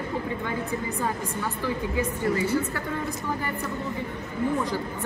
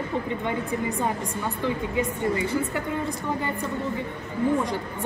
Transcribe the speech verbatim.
По предварительной записи настойки Gastrilations, которая располагается в лобби, может